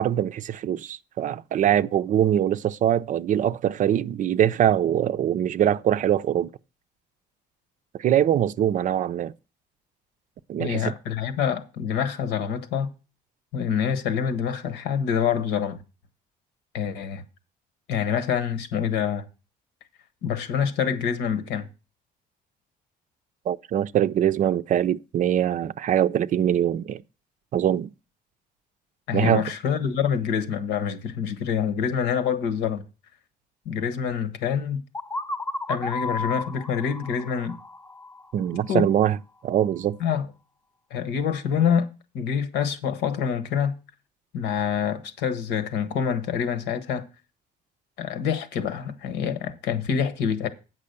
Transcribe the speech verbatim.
عرض من حيث الفلوس، فلاعب هجومي ولسه صاعد اوديه لاكتر فريق بيدافع و- ومش بيلعب كوره حلوه في اوروبا. ففي لعيبه مظلومه نوعا ما من حيث. هي اللعيبة دماغها ظلمتها، وإن هي سلمت دماغها لحد ده برضه ظلمها. آه يعني مثلا اسمه إيه ده، برشلونة اشترى جريزمان بكام؟ برشلونه اشترى جريزمان متهيألي ب مية حاجه و30 مليون يعني، اظن مية هي حاجه. برشلونة اللي ظلمت جريزمان بقى، مش جري مش جري يعني جريزمان هنا برضه اتظلم. جريزمان كان قبل ما يجي برشلونة في أتلتيكو مدريد، جريزمان من احسن أسطورة. المواهب، اه بالظبط. اه جه برشلونة، جه في أسوأ فترة ممكنة مع أستاذ كان كومان تقريبا ساعتها. آه، ضحك بقى يعني، كان في ضحك بيتقال.